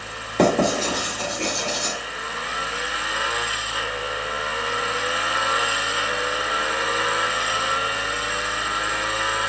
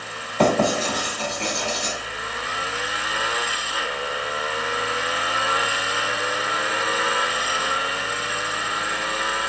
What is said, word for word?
(no speech)